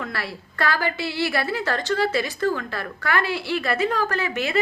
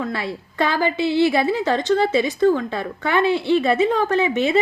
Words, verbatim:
ఉన్నాయి కాబట్టి ఈ గదిని తరచుగా తెరుస్తూ ఉంటారు. కానీ ఈ గది లోపలే బేద